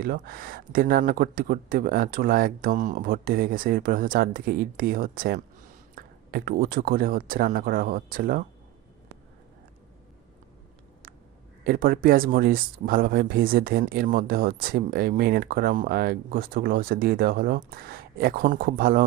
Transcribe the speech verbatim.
ছিল। দিন রান্না করতে করতে চুলা একদম ভর্তি হয়ে গেছে। এরপর হচ্ছে চারদিকে ইট দিয়ে হচ্ছে একটু উঁচু করে হচ্ছে রান্না করা হচ্ছিল। এরপরে পেঁয়াজ মরিচ ভালোভাবে ভেজে দেন, এর মধ্যে হচ্ছে মেরিনেট করা গোস্তগুলো হচ্ছে দিয়ে দেওয়া হলো। এখন খুব ভালো